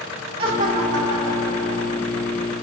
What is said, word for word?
(no speech)